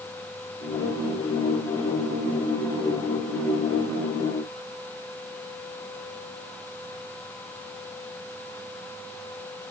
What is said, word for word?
(no speech)